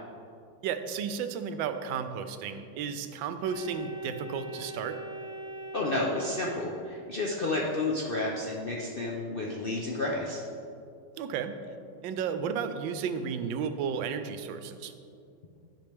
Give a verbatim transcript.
Yeah, so you said something about composting. Is composting difficult to start? Oh no, it's simple. You just collect food scraps and mix them with leaves and grass. Okay. And uh, what about using renewable energy sources?